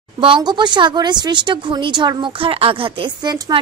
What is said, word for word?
বঙ্গোপসাগরে সৃষ্ট ঘূর্ণিঝড় মোখার আঘাতে সেন্ট